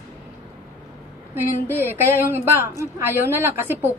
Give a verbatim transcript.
Hindi, kaya yung iba ayaw na lang kasi po